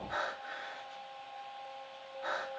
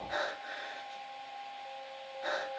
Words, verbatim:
(no speech)